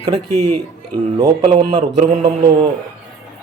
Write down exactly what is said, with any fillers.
ఇక్కడికి లోపల ఉన్న రుద్రగుండంలో